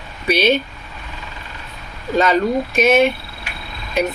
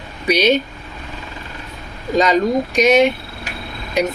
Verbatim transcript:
P lalu ke